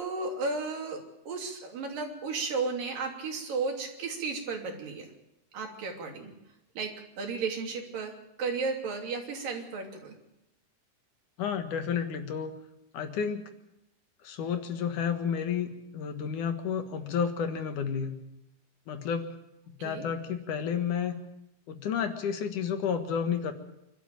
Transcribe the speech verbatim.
तो अ, उस मतलब उस शो ने आपकी सोच किस चीज़ पर बदली है, आपके अकॉर्डिंग? लाइक रिलेशनशिप पर, करियर पर या फिर सेल्फ वर्थ पर? हाँ, डेफ़िनेटली तो आई थिंक सोच जो है वो मेरी अ, दुनिया को ऑब्ज़र्व करने में बदली है। मतलब ओके। क्या था कि पहले मैं उतना अच्छे से चीज़ों को ऑब्ज़र्व नहीं कर